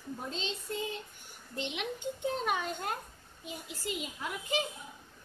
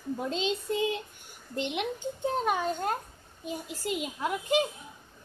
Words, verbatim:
बड़े से बेलन की क्या राय है? इसे यहाँ रखें